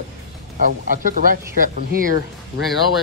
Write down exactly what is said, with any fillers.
I, I took a ratchet strap from here, ran it all the way